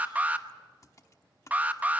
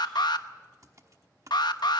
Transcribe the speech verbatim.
(no speech)